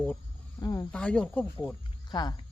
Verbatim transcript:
โกรธตายย้อนความโกรธค่ะ